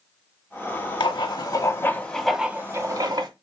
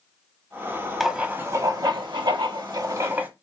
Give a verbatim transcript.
(no speech)